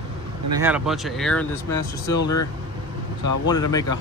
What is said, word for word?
and they had a bunch of air in this master cylinder, so I wanted to make a